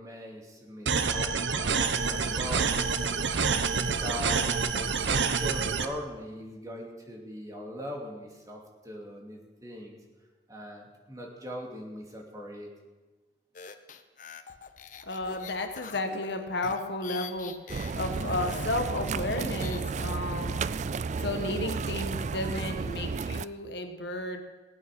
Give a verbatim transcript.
journey is going to be allowing myself to new things and not judging myself for it. Uh, that's exactly a powerful level of uh, self awareness. Um, so, needing things doesn't make you a bird